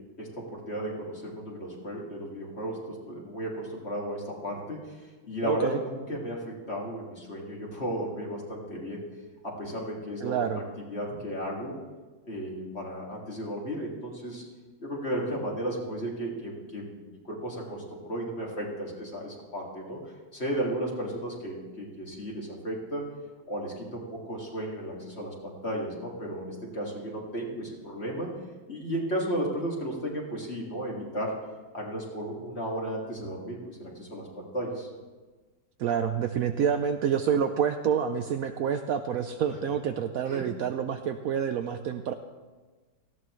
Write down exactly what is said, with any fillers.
esta oportunidad de conocer el mundo de los, jue- de los videojuegos, entonces estoy muy acostumbrado a esta parte y la Ok, verdad nunca me ha afectado en mi sueño, yo puedo dormir bastante bien a pesar de que es la última claro. actividad que hago eh, para antes de dormir, entonces yo creo que de alguna manera se puede decir que, que- que mi cuerpo se acostumbró y no me afecta es- esa, esa parte, ¿no? Sé de algunas personas que, que, que sí les afecta o les quita un poco de sueño el acceso a las pantallas, ¿no? Pero en este caso yo no tengo ese problema y, y en caso de las personas que los tengan, pues sí, ¿no? Evitar, al menos por una hora antes de dormir, pues el acceso a las pantallas. Claro, definitivamente yo soy lo opuesto, a mí sí me cuesta, por eso tengo que tratar de evitar lo más que pueda y lo más temprano.